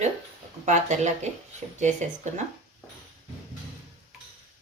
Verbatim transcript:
పాత్రలోకి shift చేసేసుకున్నాం.